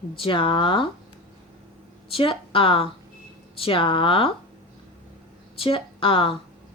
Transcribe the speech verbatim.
जा, च आ, चा, च आ,